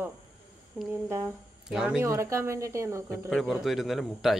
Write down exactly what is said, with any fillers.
പിന്നെന്താ ഞാൻ ഉറക്കാൻ വേണ്ടിട്ടേ നോക്കണ്ടേ. മുട്ടായി